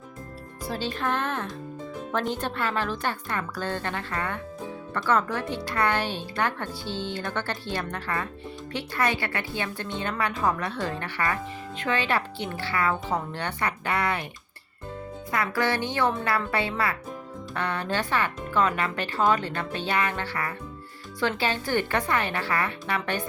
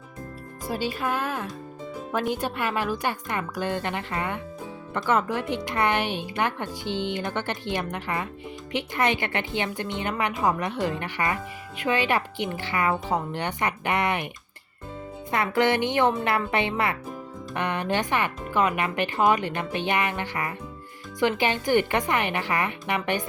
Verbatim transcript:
สวัสดีค่ะวันนี้จะพามารู้จักสามเกลอกันนะคะประกอบด้วยพริกไทยรากผักชีแล้วก็กระเทียมนะคะพริกไทยกับกระเทียมจะมีน้ำมันหอมระเหยนะคะช่วยดับกลิ่นคาวของเนื้อสัตว์ได้สามเกลอนิยมนำไปหมักเนื้อสัตว์ก่อนนำไปทอดหรือนำไปย่างนะคะส่วนแกงจืดก็ใส่นะคะนำไป